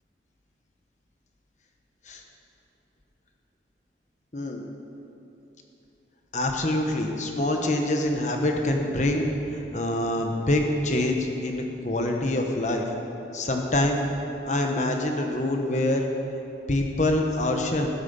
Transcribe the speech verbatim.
Absolutely. Small changes in habit can bring uh, big change in quality of life. Sometimes I imagine a room where people are